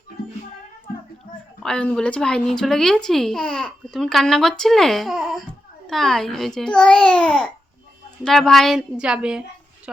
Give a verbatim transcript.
অয়ন বলেছে ভাই নিয়ে চলে গিয়েছি, তুমি কান্না করছিলে তাই? ওই যে দাঁড়া ভাই যাবে।